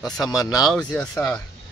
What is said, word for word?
Essa Manaus e essa